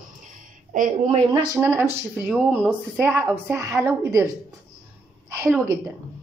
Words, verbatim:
وما يمنعش ان انا امشي في اليوم نص ساعه او ساعه لو قدرت. حلو جدا.